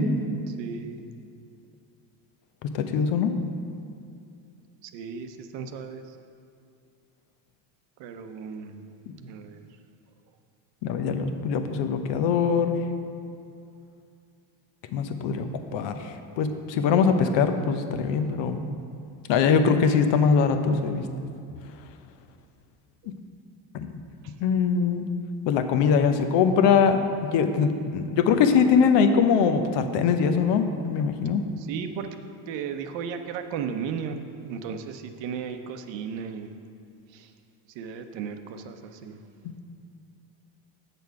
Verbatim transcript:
Sí, Pues está chido eso, ¿no? sí, sí están suaves. Pero, mm, a ver. A ver, ya, los, ya puse bloqueador. ¿Qué más se podría ocupar? Pues si fuéramos a pescar, pues estaría bien, pero... Ah, ya yo creo que sí está más barato ese, ¿viste? Mm, Pues la comida ya se compra. Yo, yo creo que sí tienen ahí como sartenes y eso, ¿no? Me imagino. Sí, porque dijo ya que era condominio. Entonces sí tiene ahí cocina y sí debe tener cosas así.